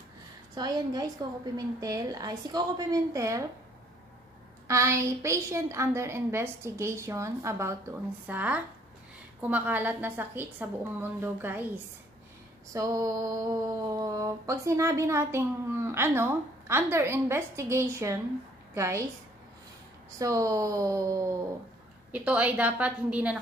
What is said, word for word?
So, ayan guys, Coco Pimentel. Ay, si Coco Pimentel ay patient under investigation about doon sa kumakalat na sakit sa buong mundo, guys. So, pag sinabi nating ano, under investigation, guys, so ito ay dapat hindi na